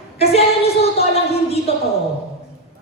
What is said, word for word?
Kasi alam niyo, sa totoo lang, hindi totoo.